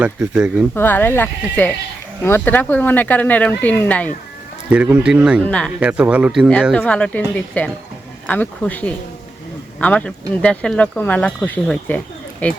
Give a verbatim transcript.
লাগতেছে এখন ভালোই লাগতেছে মথুরাপুর মনে করেন এরকম টিন নাই এরকম টিন নাই না এত ভালো টিন দেয়া এত ভালো টিন দিচ্ছেন আমি খুশি আমার দেশের লোক মেলা খুশি হয়েছে এই